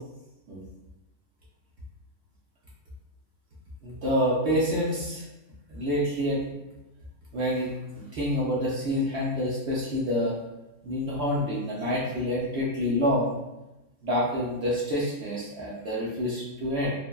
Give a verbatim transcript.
The patients lately and when you think about the scene handle, especially the wind haunting, the night relentlessly long, darkening the stillness and the refusing to end.